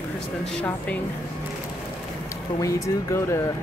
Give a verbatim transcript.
Christmas shopping. But when you do go to